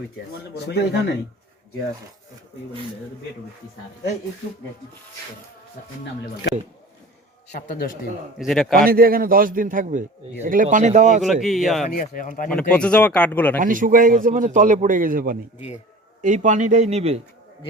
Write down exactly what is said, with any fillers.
শুধু এখানে যে আছে ওই বলি বেট উঠতি স্যার এই একটু এর নাম লেভেল সপ্তাহ দশ দিন এই যেটা পানি দিয়ে এখানে দশ দিন থাকবে এগুলা পানি দেওয়া আছে এগুলা কি মানে পচে যাওয়া কাঠগুলো নাকি পানি শুকিয়ে গেছে মানে তলে পড়ে গেছে পানি জি এই পানিটাই নেবে